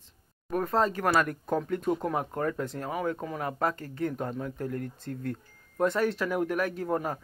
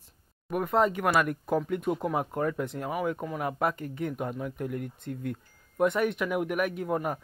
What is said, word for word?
But before I give on the complete welcome and correct person, I want to welcome on back again to Anointed Lady T V. For this channel, would they like give on